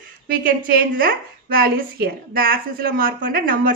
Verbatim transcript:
We can change the values here. The axis la mark பண்ண numbers